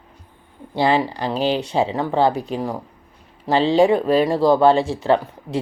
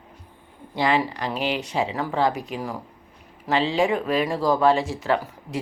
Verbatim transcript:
ഞാൻ അങ്ങയെ ശരണം പ്രാപിക്കുന്നു. നല്ലൊരു വേണുഗോപാല ചിത്രം